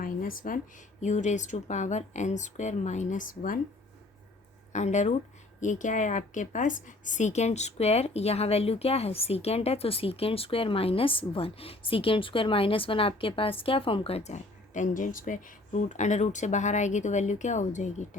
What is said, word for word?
minus one, you raise to power N square minus one under root, ये क्या है आपके पास सीकेंड स्क्वायर, यहाँ वैल्यू क्या है सीकेंड है तो secant square minus one, secant square minus one आपके पास क्या फॉर्म कर जाएगा tangent square, root under root से बाहर आएगी तो वैल्यू क्या हो जाएगी